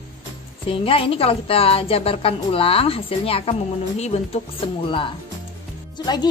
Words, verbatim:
Sehingga ini kalau kita jabarkan ulang hasilnya akan memenuhi bentuk semula. Lanjut lagi